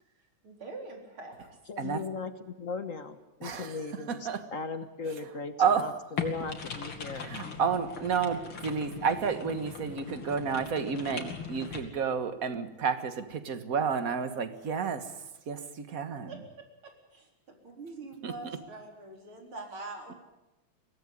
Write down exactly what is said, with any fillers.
Very impressed. And that's, you and I can go now. We can leave. And just, Adam's doing a great job, oh. so we don't have to be here. Oh, no, Denise. I thought when you said you could go now, I thought you meant you could go and practice a pitch as well. And I was like, yes, yes, you can. The bus drivers in the house.